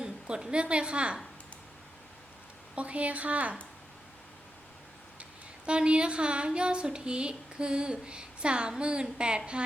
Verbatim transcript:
กดเลือกเลยค่ะโอเคค่ะตอนนี้นะคะยอดสุทธิคือ สามหมื่นแปดพัน